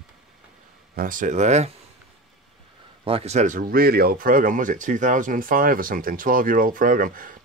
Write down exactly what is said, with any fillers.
That's it there. Like I said, it's a really old program, was it? two thousand five or something, twelve year old program.